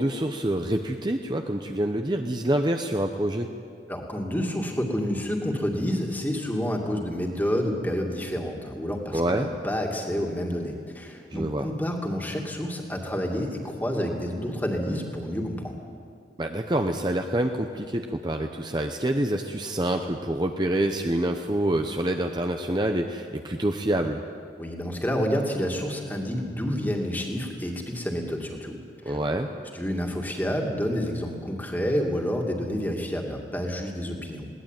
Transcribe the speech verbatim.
Deux sources réputées, tu vois, comme tu viens de le dire, disent l'inverse sur un projet. Alors, quand deux sources reconnues se contredisent, c'est souvent à cause de méthodes ou de périodes différentes, hein, ou alors parce qu'elles Ouais, n'ont pas accès aux mêmes données. je Donc, vois. compare comment chaque source a travaillé et croise avec des- d'autres analyses pour mieux comprendre. Bah d'accord, mais ça a l'air quand même compliqué de comparer tout ça. Est-ce qu'il y a des astuces simples pour repérer si une info euh, sur l'aide internationale est, est plutôt fiable? Oui, ben dans ce cas-là, regarde si la source indique d'où viennent les chiffres et explique sa méthode surtout. Ouais, Si tu veux une info fiable, donne des exemples concrets ou alors des données vérifiables, hein, pas juste des opinions.